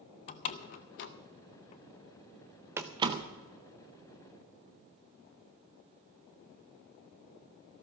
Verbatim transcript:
(no speech)